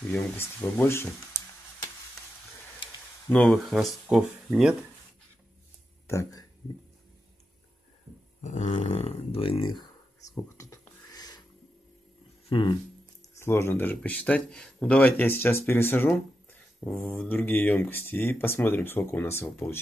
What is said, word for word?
емкости побольше. Новых ростков нет. Так. Двойных. Сколько тут? Хм. Сложно даже посчитать. Ну давайте я сейчас пересажу в другие емкости и посмотрим, сколько у нас его получится.